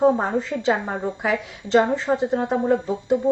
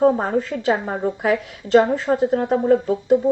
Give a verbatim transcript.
ও মানুষের জানমাল রক্ষায় জনসচেতনতামূলক বক্তব্য